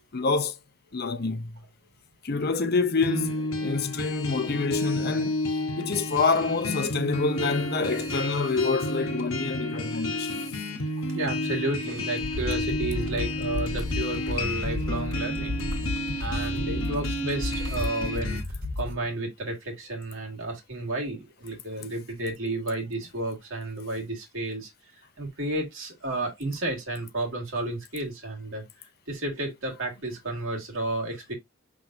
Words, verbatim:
loves learning. Curiosity feels instinct motivation and which is far more sustainable than the external rewards like money and recognition. Yeah, absolutely. Like curiosity is like uh, the fuel for lifelong learning, and it works best uh, when combined with reflection and asking why, like uh, repeatedly, why this works and why this fails, and creates uh, insights and problem-solving skills. And uh, this reflects the practice converts raw experience